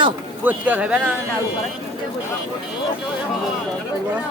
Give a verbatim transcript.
ফুচকা খাবে না